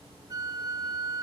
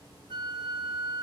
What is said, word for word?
(no speech)